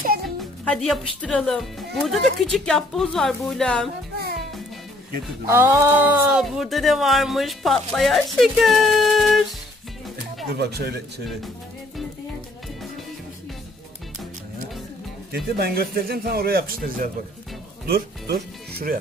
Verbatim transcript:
Hadi yapıştıralım. Burada da küçük yapboz var Buğlem. Aa, burada ne varmış? Patlayan şeker. Dur bak şöyle şöyle. Getir, ben göstereceğim, sen oraya yapıştıracağız bak. Dur dur şuraya.